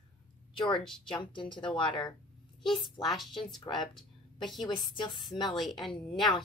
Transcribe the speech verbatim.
George jumped into the water. He splashed and scrubbed, but he was still smelly, and now